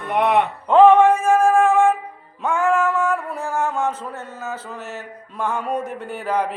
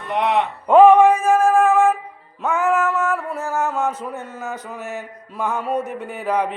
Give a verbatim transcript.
ও ভাই জানেন আমার মায়ের আমার বোনের আমার শোনেন না শোনেন মাহমুদ ইবনে রাবি